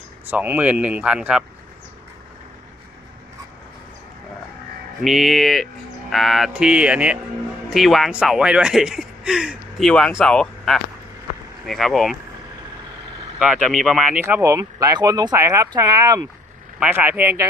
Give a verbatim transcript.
สองหมื่นหนึ่งพันครับมีอ่าที่อันนี้ที่วางเสาให้ด้วย ที่วางเสาอ่ะนี่ครับผมก็จะมีประมาณนี้ครับผมหลายคนสงสัยครับช่างอ้ำไม้ขายแพงจัง